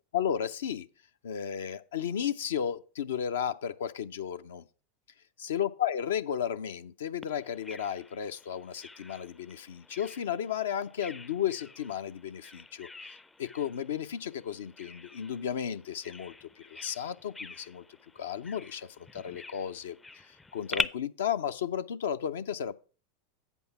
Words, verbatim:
Allora sì, ehm, all'inizio ti durerà per qualche giorno. Se lo fai regolarmente vedrai che arriverai presto a una settimana di beneficio, fino a arrivare anche a due settimane di beneficio. E come beneficio che cosa intendo? Indubbiamente sei molto più rilassato, quindi sei molto più calmo, riesci a affrontare le cose con tranquillità, ma soprattutto la tua mente sarà